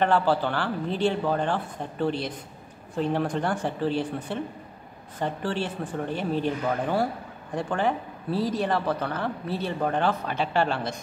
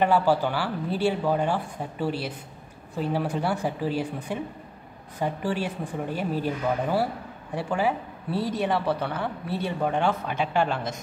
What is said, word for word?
பார்த்தோன்னா medial border of சர்டோரியஸ். So இந்த muscle தான் சர்டோரியஸ் மசில். சர்டோரியஸ் மசிலுடைய மீடியல் பார்டரும் அதே போல் மீடியலாக பார்த்தோன்னா மீடியல் பார்டர் ஆஃப் அடக்டார் லாங்கஸ்.